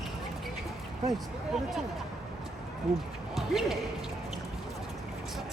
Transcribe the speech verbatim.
Thanks. Boom.